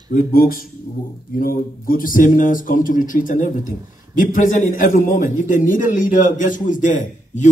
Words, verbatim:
read books, you know, go to seminars, come to retreats and everything. Be present in every moment. If they need a leader, guess who is there? You.